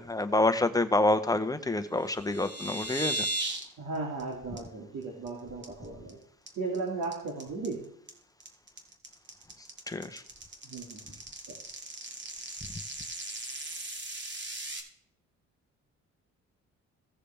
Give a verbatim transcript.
হ্যাঁ বাবার সাথে বাবাও থাকবে, ঠিক আছে, বাবার সাথেই কথা নেবো, ঠিক আছে। হ্যাঁ হ্যাঁ একদম একদম ঠিক আছে, বাবার সাথে কথা বলবো, ঠিক আছে, আমি রাখছি এখন, বুঝলি? ঠিক আছে।